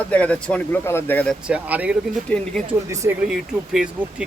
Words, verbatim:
দেখা যাচ্ছে, অনেকগুলো কালার দেখা যাচ্ছে। আর এগুলো কিন্তু ট্রেন্ডিংয়ে চলতেছে, এগুলো ইউটিউব, ফেসবুক,